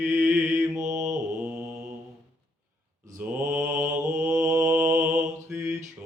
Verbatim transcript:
Золотий